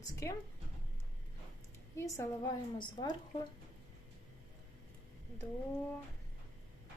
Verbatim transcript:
І заливаємо зверху до